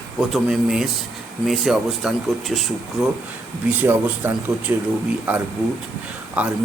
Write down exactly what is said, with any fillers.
প্রথমে মেষ, মেষে অবস্থান করছে শুক্র, বিশে অবস্থান করছে রবি আর বুধ, আর